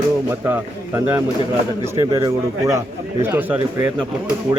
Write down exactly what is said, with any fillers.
ಮತ್ತು ಕಂದಾಯ ಮಂತ್ರಿಗಳಾದ ಕೃಷ್ಣ ಬೈರೇಗೌಡರು ಕೂಡ ಎಷ್ಟೋ ಸಾರಿ ಪ್ರಯತ್ನ ಪಟ್ಟು ಕೂಡ